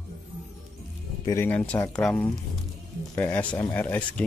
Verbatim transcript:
piringan cakram P S M R X King.